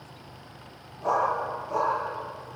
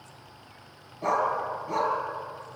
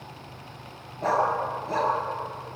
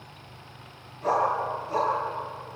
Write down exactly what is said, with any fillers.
(no speech)